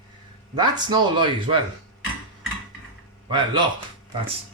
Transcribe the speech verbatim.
That's no lie as well. Well, look, that's